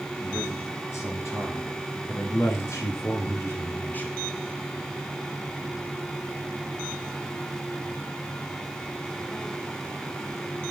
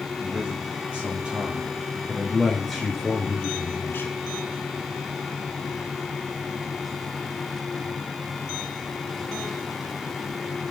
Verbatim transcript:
lived some time, but at length she formed her determination.